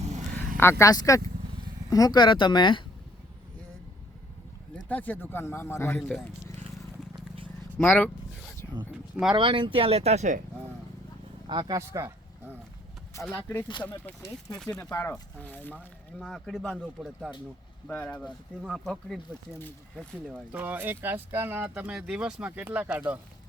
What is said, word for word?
આ કાસ્કા શું કરો તમે? લેતા છે દુકાનમાં મારવાડી. માર મારવાડી ત્યાં લેતા છે આ કાસ્કા. આ લાકડીથી તમે પછી ખેંચીને પાડો. એમાં એમાં આકડી બાંધવો પડે તારનું. બરાબર. તેમાં પકડીને પછી એમ ખેંચી લેવાય. તો એ કાસ્કાના તમે દિવસમાં કેટલા કાઢો?